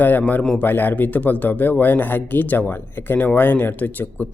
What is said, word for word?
তাই আমার মোবাইল আরবিতে বলতে হবে ওয়াইন হাগ্গি জাওয়াল। এখানে ওয়াইন এর অর্থ হচ্ছে